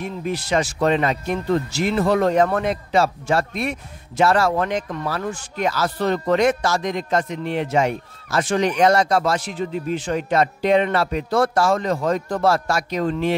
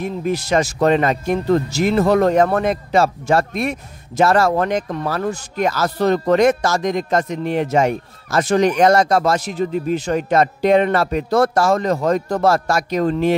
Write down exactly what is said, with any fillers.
জিন বিশ্বাস করে না, কিন্তু জিন হলো এমন একটা জাতি যারা অনেক মানুষকে আসর করে তাদের কাছে নিয়ে যায়। আসলে এলাকাবাসী যদি বিষয়টা টের না পেত তাহলে হয়তোবা তাকেও নিয়ে